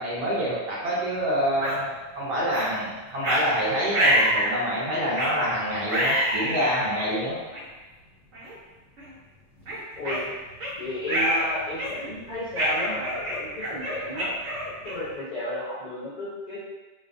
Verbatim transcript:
thầy mới về thực tập á chứ uh, không phải là không phải là thầy thấy bình thường đâu, mà em thấy là nó là hàng ngày vậy đó, diễn ra hàng ngày vậy đó. Ui, vì em em thấy sao đó, cái tình trạng đó, cái tình trạng là học đường nó cứ cái